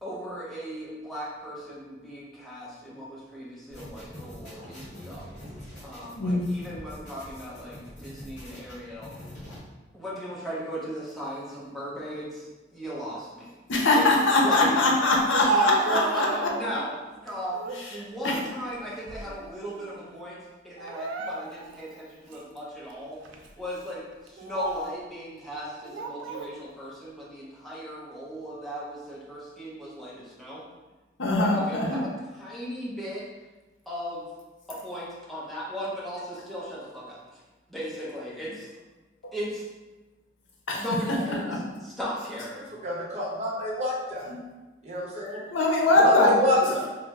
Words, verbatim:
over a black person being cast in what was previously a white role in the audience. Um, like even when we're talking about like Disney and Ariel, when people try to go into the science of mermaids, you lost me. Like, uh, no. Uh, one time, I think they had a little bit of a point in that, but I didn't pay attention to it much at all, was like Snow White being cast as a multiracial person, but the entire role of that was that her skin was white as snow. Uh-huh. Okay, I have a tiny bit of a point on that one, but also still shut the fuck up. Basically, it's it's nobody cares. Stop caring. We're gonna call Mommy Wata. You know what I'm saying? Mommy Wata. Mommy Wata.